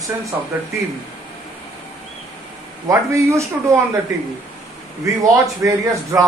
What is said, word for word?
of the T V. What we used to do on the T V? We watch various dramas.